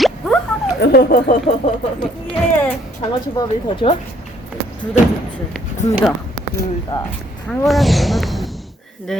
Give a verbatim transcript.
예. 장어초밥이 더 좋아? 둘 다 좋지. 둘 다. 둘 다. 장어랑 연어. 네.